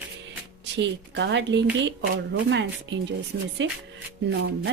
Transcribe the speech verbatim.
छह कार्ड लेंगे और रोमांस एंजल्स में से नॉर्मल